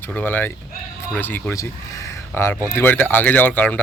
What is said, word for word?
ছোটোবেলায় ঘুরেছি করেছি। আর বদ্রির বাড়িতে আগে যাওয়ার কারণটা